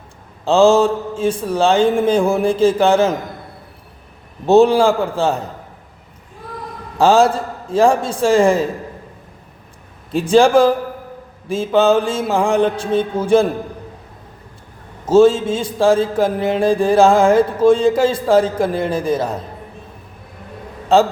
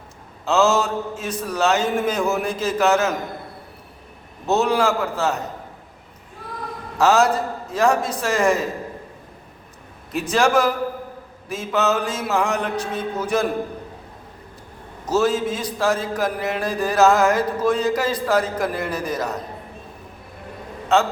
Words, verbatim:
और इस लाइन में होने के कारण बोलना पड़ता है। आज यह विषय है कि जब दीपावली महालक्ष्मी पूजन कोई बीस तारीख का निर्णय दे रहा है तो कोई इक्कीस तारीख का निर्णय दे रहा है। अब